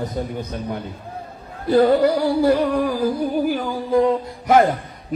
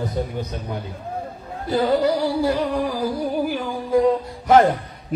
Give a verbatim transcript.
Wasallam. Ya Allah, ya Allah. Haya.